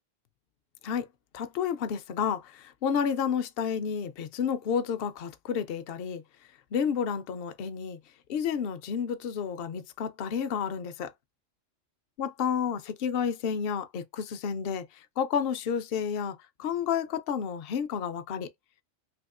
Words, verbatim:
はい。例えばですが、モナリザの下絵に別の構図が隠れていたり、レンブラントの絵に以前の人物像が見つかった例があるんです。また、赤外線や X 線で画家の修正や考え方の変化がわかり、